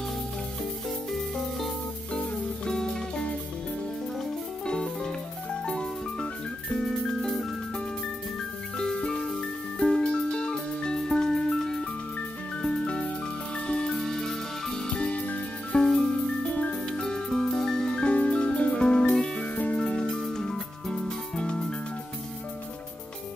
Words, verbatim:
(no speech)